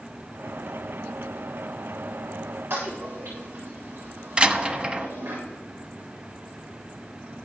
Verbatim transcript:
(no speech)